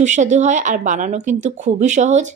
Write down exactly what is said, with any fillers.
সুস্বাদু হয় আর বানানো কিন্তু খুবই সহজ।